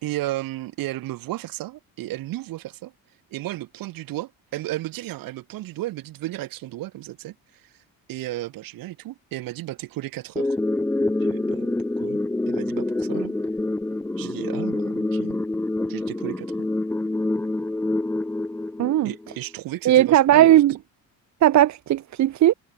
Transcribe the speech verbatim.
Et, euh, et elle me voit faire ça, et elle nous voit faire ça, et moi elle me pointe du doigt, elle, me- elle me dit rien, elle me pointe du doigt, elle me dit de venir avec son doigt, comme ça, tu sais. Et euh, bah je viens et tout, et elle m'a dit bah t'es collé quatre heures. J'ai dit, bah pourquoi? Elle m'a dit bah pour ça là. J'ai dit ah bah ok, j'ai été collé quatre heures. Hmm. Et, et je trouvais que c'était Et t'as vachement pas eu, injuste. t'as pas pu t'expliquer?